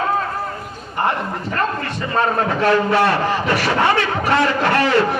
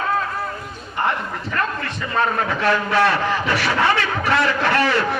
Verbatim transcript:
आज मिथिला पुलिस से मारना भगाऊंगा तो स्वामी पुकार कहो